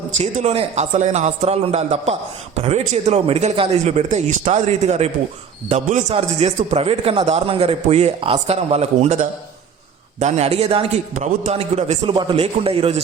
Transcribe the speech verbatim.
చేతిలోనే అసలైన అస్త్రాలు ఉండాలి తప్ప ప్రైవేట్ చేతిలో మెడికల్ కాలేజీలో పెడితే ఇష్టాది రీతిగా రేపు డబ్బులు ఛార్జ్ చేస్తూ ప్రైవేట్ కన్నా దారుణంగా రేపు పోయే ఆస్కారం వాళ్ళకు ఉండదా? దాన్ని అడిగేదానికి ప్రభుత్వానికి కూడా వెసులుబాటు లేకుండా ఈరోజు